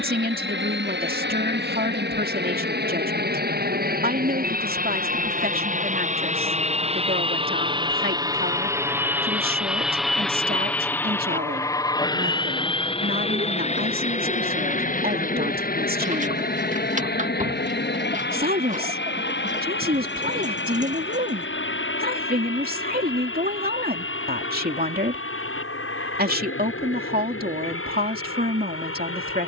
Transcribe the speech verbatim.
glancing into the room like a stern, hard impersonation of judgment. "I know you despise the profession of an actress," the girl went on with heightened color. "It is short and stout and jolly. Nothing, not even the iciest reserve, ever daunted Miss Channing." "Cyrus! Josie is play acting in the room, laughing and reciting and going on," thought she wondered, as she opened the hall door and paused for a moment on the threshold.